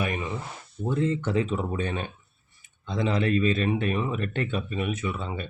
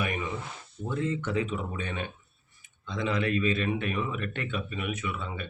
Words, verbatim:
ஆயினும் ஒரே கதை தொடர்புடையன. அதனால் இவை ரெண்டையும் இரட்டை காப்பியங்கள்னு சொல்கிறாங்க.